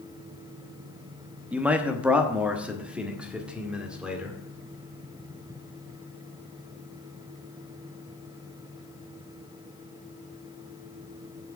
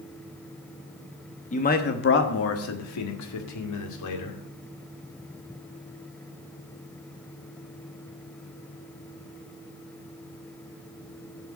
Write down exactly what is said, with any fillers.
You might have brought more, said the Phoenix fifteen minutes later.